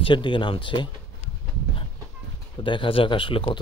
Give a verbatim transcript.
নিচের দিকে নামছে, তো দেখা যাক আসলে কত